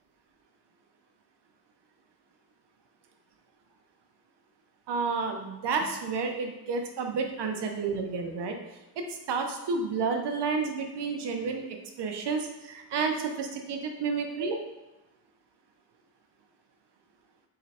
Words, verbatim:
Uh, that's where it gets a bit unsettling again, right? It starts to blur the lines between genuine expressions and sophisticated mimicry.